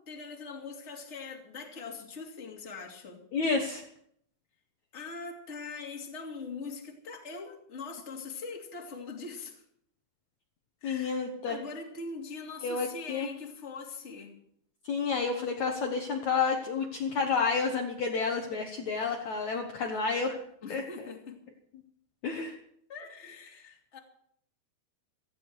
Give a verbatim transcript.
Tem a letra da música, acho que é da Kelsey, Two Things, eu acho. Isso. Ah, tá, esse da música. Tá, eu... Nossa, então você sei que você tá falando disso. Menina, tá... Agora eu entendi, eu não associei aqui... que fosse. Sim, aí eu falei que ela só deixa entrar o Tim Carlyle, as amigas dela, as besties dela, que ela leva pro Carlyle.